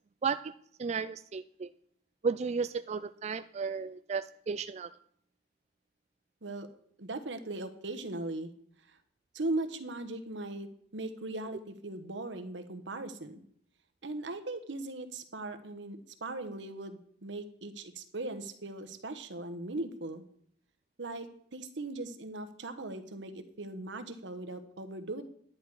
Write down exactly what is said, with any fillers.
What if scenario safely? Would you use it all the time or just occasionally? Well, definitely occasionally. Too much magic might make reality feel boring by comparison. And I think using it spar I mean sparingly would make each experience feel special and meaningful. Like tasting just enough chocolate to make it feel magical without overdoing.